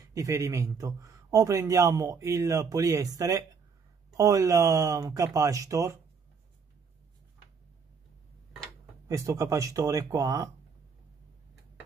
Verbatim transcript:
riferimento. O prendiamo il poliestere o il capacitor, questo capacitore qua,